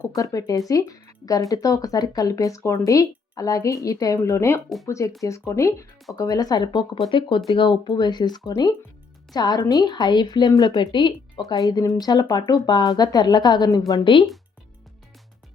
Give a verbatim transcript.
Cooker పెట్టేసి గరిటెతో ఒకసారి కలిపేసుకోండి. అలాగే ఈ టైంలోనే ఉప్పు చెక్ చేసుకొని ఒకవేళ సరిపోకపోతే కొద్దిగా ఉప్పు వేసేసుకొని చారుని హై ఫ్లేమ్లో పెట్టి ఒక ఐదు నిమిషాల పాటు బాగా తెరలకాగనివ్వండి.